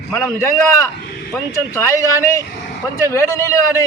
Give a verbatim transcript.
మనం నిజంగా కొంచెం ఛాయ్ కానీ కొంచెం వేడి నీళ్ళు కానీ